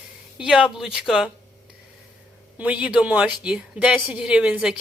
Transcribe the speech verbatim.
Яблучка мої домашні, десять гривень за кілограм.